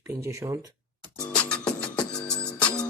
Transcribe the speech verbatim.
pięćdziesiąt